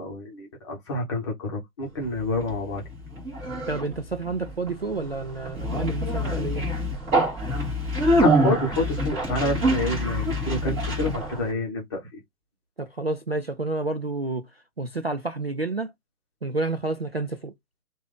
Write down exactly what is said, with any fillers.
أوي يعني أنصحك أنت تجربها، ممكن نجربها مع بعض. طب انت السطح عندك فاضي فوق ولا نعمل مثلا خليه؟ فاضي فاضي فوق، تعالى بس إيه لو كانت مشكلة بعد كده إيه نبدأ فيه. طب خلاص ماشي، هكون انا برضو بصيت على الفحم يجي لنا ونكون احنا خلاص نكنس فوق.